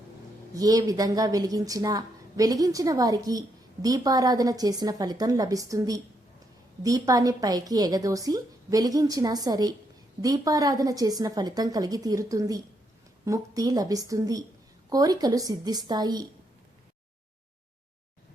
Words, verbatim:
ఏ విధంగా వెలిగించినా వెలిగించిన వారికి దీపారాధన చేసిన ఫలితం లభిస్తుంది. దీపాన్ని పైకి ఎగదోసి వెలిగించినా సరే దీపారాధన చేసిన ఫలితం కలిగి తీరుతుంది. ముక్తి లభిస్తుంది. కోరికలు సిద్ధిస్తాయి.